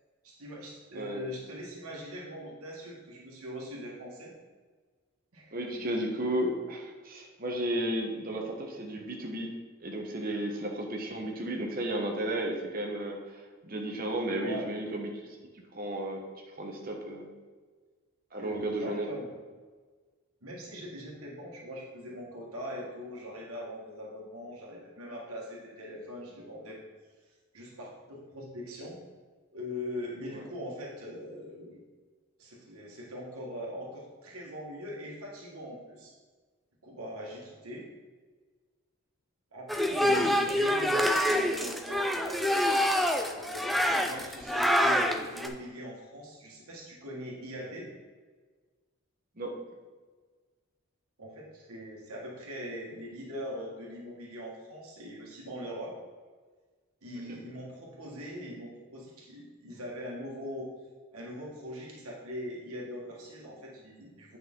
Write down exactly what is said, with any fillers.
Je, t'ima- je- Ouais. euh, je te laisse imaginer le nombre d'insultes que je me suis reçu des Français. Oui, parce que du coup, moi j'ai dans ma startup c'est du B deux B et donc c'est des c'est la prospection B deux B donc ça il y a un intérêt et c'est quand même euh, déjà différent mais oui Ouais, j'imagine qu'en B deux C tu prends euh, tu prends des stops euh, à longueur de journée. exactement. Même si j'ai- j'étais bon, tu vois, je faisais mon quota et tout, j'arrivais à vendre des abonnements, j'arrivais même à placer des téléphones, je les vendais juste par pure prospection. Euh, mais du Ouais. coup, en fait, euh, c'était, c'était encore, euh, encore très ennuyeux et fatigant en plus. Du coup, bah, j'ai quitté. Après, j'ai j'ai pu, j'ai pu naviguer en France. Je ne sais pas si tu connais I A D. Non. En fait, c'est, c'est à peu près les leaders de l'immobilier en France et aussi dans l'Europe. Ok. Ils, ils m'ont proposé, ils m'ont proposé qu'ils ils avaient un nouveau, un nouveau projet qui s'appelait I A D Overseas. En fait, ils, ils